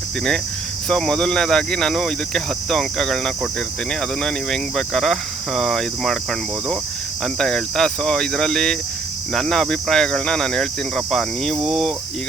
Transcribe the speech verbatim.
ಇರ್ತೀನಿ. ಸೊ ಮೊದಲನೇದಾಗಿ ನಾನು ಇದಕ್ಕೆ ಹತ್ತು ಅಂಕಗಳನ್ನ ಕೊಟ್ಟಿರ್ತೀನಿ, ಅದನ್ನು ನೀವು ಹೆಂಗೆ ಬೇಕಾರ ಇದು ಮಾಡ್ಕೊಳ್ಬೋದು ಅಂತ ಹೇಳ್ತಾ, ಸೊ ಇದರಲ್ಲಿ ನನ್ನ ಅಭಿಪ್ರಾಯಗಳನ್ನ ನಾನು ಹೇಳ್ತೀನಿರಪ್ಪ. ನೀವು ಈಗ